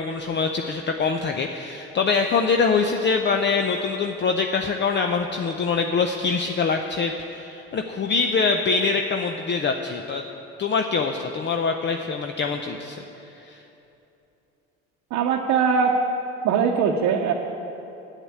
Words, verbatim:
কোনো সময় হচ্ছে প্রেশারটা কম থাকে। তবে এখন যেটা হয়েছে যে মানে নতুন নতুন প্রজেক্ট আসার কারণে আমার হচ্ছে নতুন অনেকগুলো স্কিল শেখা লাগছে, মানে খুবই পেইনের একটা মধ্যে দিয়ে যাচ্ছি। তোমার কি অবস্থা, তোমার ওয়ার্ক লাইফ মানে কেমন চলতেছে? আমারটা ভালোই চলছে।